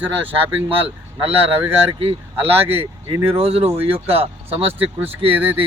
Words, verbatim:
shopping mall నల్లా రవి గారికి అలాగే ఇన్ని రోజులు ఈ యొక్క సమష్టి కృషికి ఏదైతే